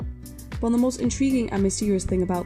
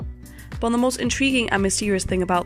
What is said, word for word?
But the most intriguing and mysterious thing about